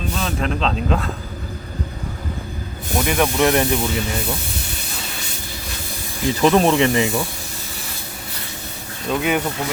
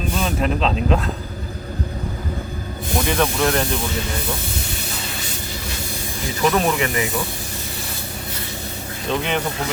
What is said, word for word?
정도는 되는 거 아닌가? 어디에다 물어야 되는지 모르겠네요 이거. 이 저도 모르겠네 이거. 여기에서 보면